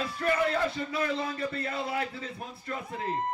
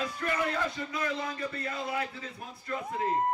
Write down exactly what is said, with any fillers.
Australia should no longer be allied to this monstrosity.